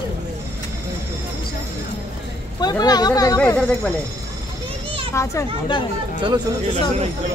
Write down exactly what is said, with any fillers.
इधर देख इधर देख इधर देख पहले। हाँ चल चलो चलो।